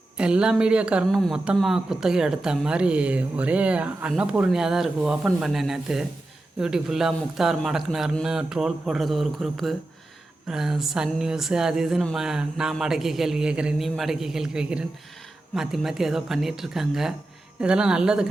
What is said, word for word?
எல்லா மீடியாக்காரனும் மொத்தமாக குத்தகை எடுத்த மாதிரி ஒரே அன்னபூர்ணியாக தான் இருக்குது. ஓப்பன் பண்ணேன் நேற்று யூடியூப் ஃபுல்லாக முக்தார் மடக்குனார்னு ட்ரோல் போடுறது ஒரு குரூப்பு, சன் நியூஸு அது இதுன்னு ம நான் மடக்கி கேள்வி கேட்குறேன், நீ மடக்கி கேள்வி வைக்கிறேன்னு மாற்றி மாற்றி ஏதோ பண்ணிகிட்ருக்காங்க. இதெல்லாம் நல்லது